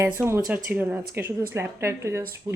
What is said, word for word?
গ্যাসও মোছার ছিল না আজকে, শুধু স্ল্যাবটা একটু জাস্ট